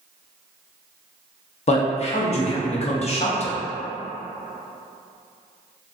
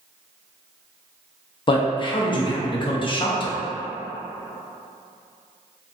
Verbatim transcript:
But how did you happen to come to Shopton?